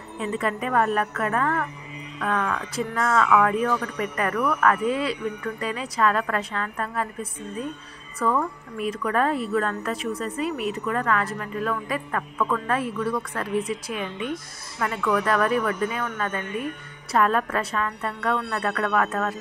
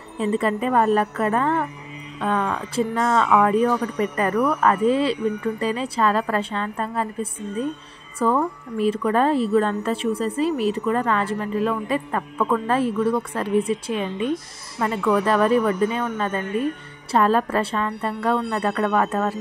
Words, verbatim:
ఎందుకంటే వాళ్ళు అక్కడ చిన్న ఆడియో ఒకటి పెట్టారు, అదే వింటుంటేనే చాలా ప్రశాంతంగా అనిపిస్తుంది. సో మీరు కూడా ఈ గుడి అంతా చూసేసి మీరు కూడా రాజమండ్రిలో ఉంటే తప్పకుండా ఈ గుడికి ఒకసారి విజిట్ చేయండి. మన గోదావరి ఒడ్డునే ఉన్నదండి, చాలా ప్రశాంతంగా ఉన్నది అక్కడ వాతావరణం.